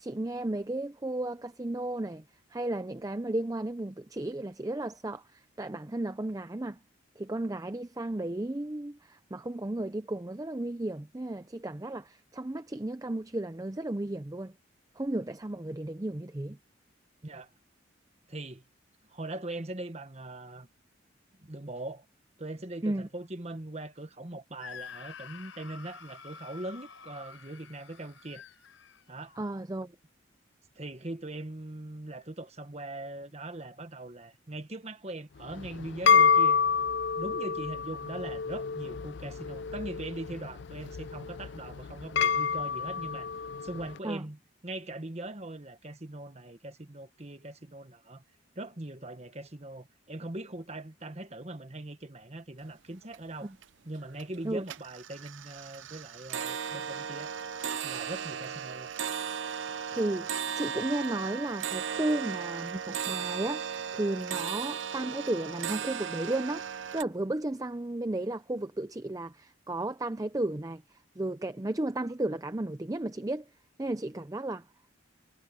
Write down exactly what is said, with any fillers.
Chị nghe mấy cái khu, ơ, casino này, hay là những cái mà liên quan đến vùng tự trị ấy là chị rất là sợ. Tại bản thân là con gái mà, thì con gái đi sang đấy mà không có người đi cùng nó rất là nguy hiểm. Nên là chị cảm giác là trong mắt chị nhá, Campuchia là nơi rất là nguy hiểm luôn. Không hiểu tại sao mọi người đến đấy nhiều như thế. Dạ. Thì hồi đó tụi em sẽ đi bằng ờ, đường bộ. Tụi em sẽ đi từ thành Ừ, phố Hồ Chí Minh qua cửa khẩu Mộc Bài là ở tỉnh Tây Ninh, đó là cửa khẩu lớn nhất ờ, giữa Việt Nam với Campuchia. Đó. ờ, rồi, Thì khi tụi em làm thủ tục xong qua đó là bắt đầu là ngay trước mắt của em ở ngay biên giới Campuchia, đúng như chị hình dung đó là rất nhiều khu casino. Tất nhiên tụi em đi theo đoàn, tụi em sẽ không có tách đoàn và không có bị nguy cơ gì hết, nhưng mà xung quanh của ờ, em ngay cả biên giới thôi là casino này casino kia casino nọ, rất nhiều tòa nhà casino. Em không biết khu Tam Tam Thái Tử mà mình hay nghe trên mạng á, thì nó nằm chính xác ở đâu, nhưng mà ngay cái biên giới ừ. Một Bài Tây Ninh ờ, với lại ờ, bên Campuchia là rất nhiều casino luôn. Thì chị cũng nghe nói là cái khu mà Mộc Bài á thì nó Tam Thái Tử nằm trong khu vực đấy luôn đó. Tức là vừa bước chân sang bên đấy là khu vực tự trị là có Tam Thái Tử này, rồi cái nói chung là Tam Thái Tử là cái mà nổi tiếng nhất mà chị biết. Nên là chị cảm giác là